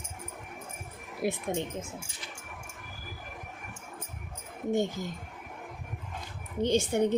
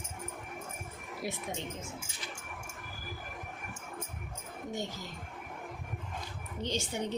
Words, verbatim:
इस तरीके से देखिए, ये इस तरीके